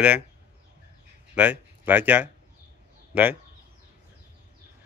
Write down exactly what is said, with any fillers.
Đây, lại trái. Đấy.